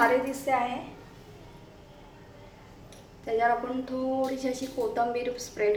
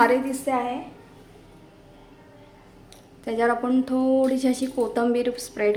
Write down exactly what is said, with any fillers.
सारे दिसते आहे. त्याच्यावर आपण थोडीशी अशी कोथिंबीर स्प्रेड